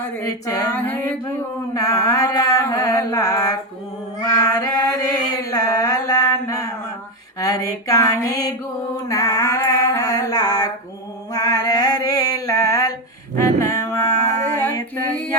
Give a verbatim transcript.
रे चाहे भुना रहला कुंवर रे ललनवा अरे काहे गुना रहला कुंवर रे ललनवा।